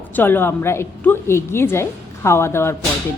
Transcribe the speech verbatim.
চলো আমরা একটু এগিয়ে যাই খাওয়া দাওয়ার পর্বে।